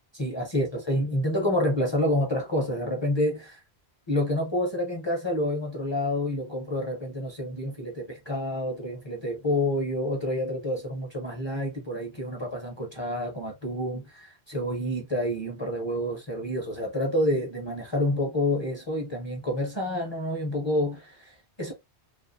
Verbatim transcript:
Sí, así es. O sea, in- intento como reemplazarlo con otras cosas. De repente, lo que no puedo hacer aquí en casa lo hago en otro lado y lo compro de repente, no sé, un día un filete de pescado, otro día un filete de pollo, otro día trato de hacerlo mucho más light y por ahí que una papa sancochada con atún, cebollita y un par de huevos hervidos. O sea, trato de, de manejar un poco eso y también comer sano, ¿no? Y un poco eso.